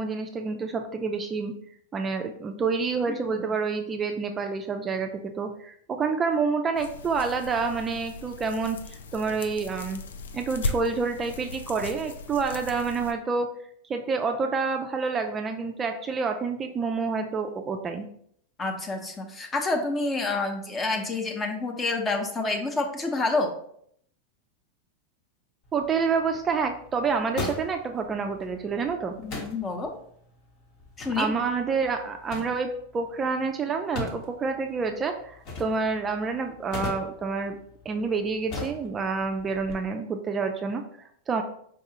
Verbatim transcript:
জিনিসটা কিন্তু সব থেকে বেশি মানে তৈরি হয়েছে বলতে পারো এই তিবেত নেপাল এইসব জায়গা থেকে। তো ওখানকার মোমোটা না একটু আলাদা, মানে একটু কেমন তোমার ওই একটু ঝোল ঝোল টাইপেরই করে, একটু আলাদা, মানে হয়তো খেতে অতটা ভালো লাগবে না, কিন্তু অ্যাকচুয়ালি অথেন্টিক মোমো হয়তো ও- ওটাই। আচ্ছা আচ্ছা। আচ্ছা তুমি আহ, যে যে- যে মানে হোটেল ব্যবস্থা বা এগুলো সবকিছু ভালো? হোটেল ব্যবস্থা হ্যাঁ, তবে আমাদের সাথে না একটা ঘটনা ঘটে গেছিল জানো তো। হুম, বলো শুনি। আমাদের আ- আমরা ওই পোখরানে ছিলাম না, এবার ও পোখরাতে কি হয়েছে, তোমার আমরা না আহ, তোমার এমনি বেরিয়ে গেছি আহ বেরোন মানে ঘুরতে যাওয়ার জন্য। তো